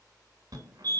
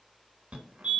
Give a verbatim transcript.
(no speech)